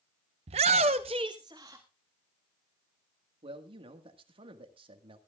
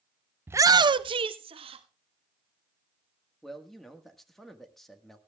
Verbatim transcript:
Oh, jeez! Well, you know, that's the fun of it, said Mel.